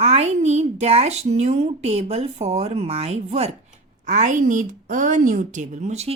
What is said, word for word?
I need dash new table for my work. I need a new table. मुझे